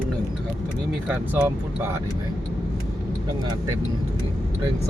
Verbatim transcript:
หนึ่งนะครับตอนนี้มีการซ่อมฟุตบาทเห็นไหมพนักงานเต็มเร่งซ่อม